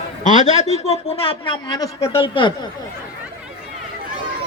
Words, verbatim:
आजादी को पुनः अपना मानस पटल पर